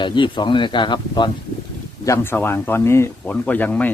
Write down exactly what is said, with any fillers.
ยี่สิบสองนาฬิกาครับตอนยังสว่างตอนนี้ฝนก็ยังไม่